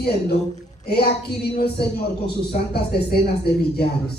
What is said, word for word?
He aquí vino el Señor con sus santas decenas de millares.